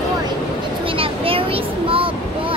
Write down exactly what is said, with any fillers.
Between a very small boy